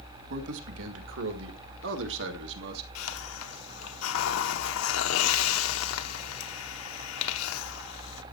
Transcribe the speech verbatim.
Porthos began to curl the other side of his mustache.